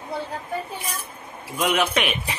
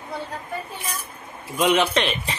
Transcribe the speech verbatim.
गोलगप्पे खिलाओ। गोलगप्पे